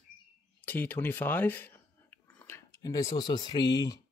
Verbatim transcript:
T twenty-five, and there's also three